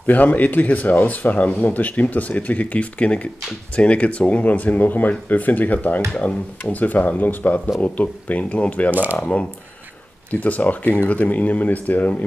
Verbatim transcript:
Wir haben etliches rausverhandelt und es stimmt, dass etliche Giftzähne gezogen worden sind. Noch einmal öffentlicher Dank an unsere Verhandlungspartner Otto Bendel und Werner Amon, die das auch gegenüber dem Innenministerium